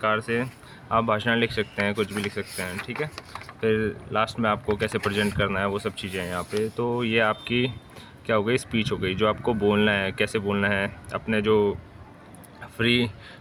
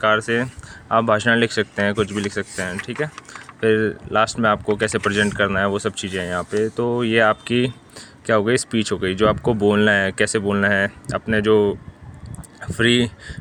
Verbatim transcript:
Car से आप भाषण लिख सकते हैं, कुछ भी लिख सकते हैं, ठीक है। फिर लास्ट में आपको कैसे प्रेजेंट करना है वो सब चीज़ें हैं यहाँ पे। तो ये आपकी क्या हो गई, स्पीच हो गई, जो आपको बोलना है, कैसे बोलना है, अपने जो फ्री